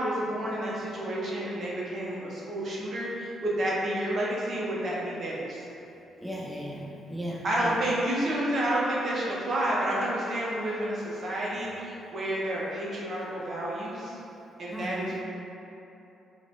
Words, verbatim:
was born in that situation and they became a school shooter, would that be your legacy or would that be theirs? I don't think you see what I'm saying? I don't think that should apply, but I understand we live in a society where there are patriarchal values, and that is